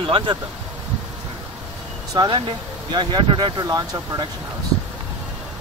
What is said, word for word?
Launch చేద్దాం. So అదండి, we are here today to launch hour production house.